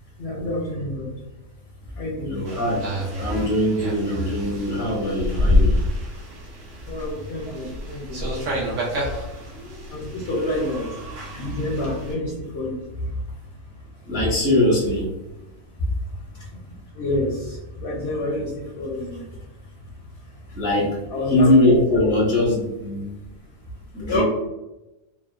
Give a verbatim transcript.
Yeah, good afternoon, bro. How you doing? So, hi, I'm doing good. I'm doing good. How about you? How are you? Well, yeah, well, So let's try Rebecca. I'm still surprised that you never made mistake for it. Like, seriously? Yes, like never made mistake for it. Like, I was giving having, it or just. no,